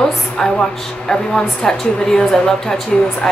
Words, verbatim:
I watch everyone's tattoo videos. I love tattoos. I